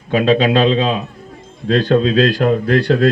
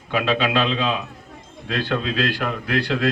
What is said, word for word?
ఖండఖండాలుగా దేశ విదేశ దేశ